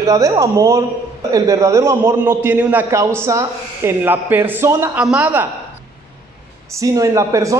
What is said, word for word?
El verdadero amor, el verdadero amor no tiene una causa en la persona amada, sino en la persona